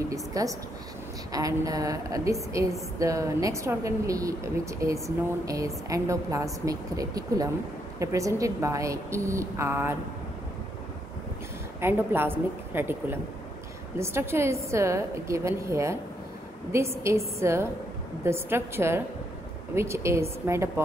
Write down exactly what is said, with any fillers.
discussed. And uh, this is the next organelle, which is known as endoplasmic reticulum, represented by E R, endoplasmic reticulum. The structure is uh, given here. This is uh, the structure which is made up of